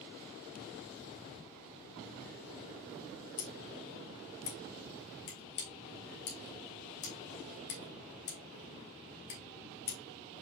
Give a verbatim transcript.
(no speech)